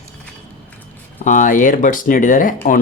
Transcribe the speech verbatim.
Ear buds ನೀಡಿದ್ದಾರೆ.